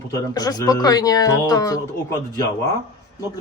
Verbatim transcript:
komputerem, że także spokojnie to, to... to układ działa. No,